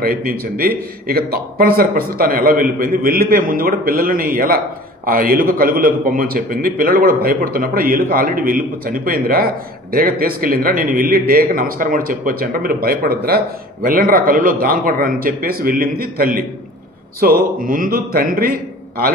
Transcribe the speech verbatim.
ప్రయత్నించింది. ఇక తప్పనిసరి పరిస్థితి తను ఎలా వెళ్ళిపోయింది, వెళ్ళిపోయే ముందు కూడా పిల్లలని ఎలా ఆ ఎలుక కలుగులోకి పొమ్మని చెప్పింది. పిల్లలు కూడా భయపడుతున్నప్పుడు ఎలుక ఆల్రెడీ వెళ్ళి చనిపోయిందిరా, డేగ తీసుకెళ్ళిందిరా, నేను వెళ్ళి డేగ నమస్కారం కూడా చెప్పొచ్చాంట, మీరు భయపడద్దురా, వెళ్ళండి రా కలుగులో దాంకొడరా అని చెప్పేసి వెళ్ళింది తల్లి. సో ముందు తండ్రి